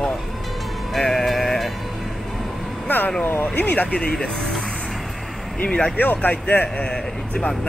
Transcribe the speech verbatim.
えー、まああの意味だけでいいです。意味だけを書いて、えー、いちばん